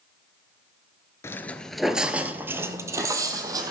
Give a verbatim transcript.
(no speech)